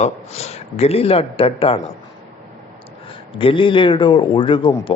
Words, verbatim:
Galilee ഡെഡാണ്. ഗലീലയുടെ ഒഴുകുമ്പോൾ